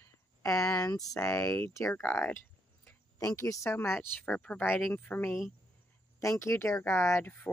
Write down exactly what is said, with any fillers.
and say, dear God, thank you so much for providing for me. Thank you, dear God, for